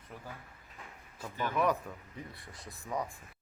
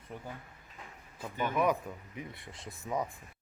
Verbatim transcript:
Що там? Та багато, більше, шістнадцять.